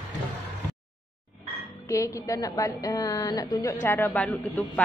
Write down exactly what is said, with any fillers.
Okey, kita nak bal- uh, nak tunjuk cara balut ketupat.